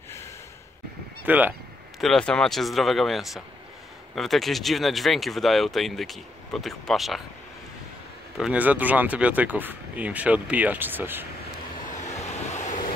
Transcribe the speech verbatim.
Tyle. Tyle w temacie zdrowego mięsa. Nawet jakieś dziwne dźwięki wydają te indyki po tych paszach. Pewnie za dużo antybiotyków i im się odbija czy coś.